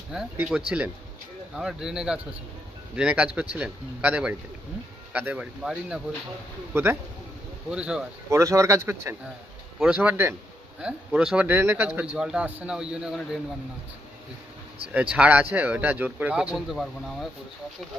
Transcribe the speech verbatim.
হ্যাঁ কি করছিলেন? আমরা ড্রেনে কাজ করছিলাম। ড্রেনে কাজ করছিলেন কাদের বাড়িতে? কাদের বাড়ি? বাড়ি না পৌরসভা। কোথায়? পৌরসভার। পৌরসভার কাজ করছেন? হ্যাঁ। পৌরসভার ড্রেন? হ্যাঁ পৌরসভার ড্রেনের কাজ করছেন। জলটা আসছে না ওই জন্য এখন ড্রেন বানানো হচ্ছে। ছাড় আছে ওটা জোর করে করছেন? বলতে পারবো না আমরা পৌরসভাতে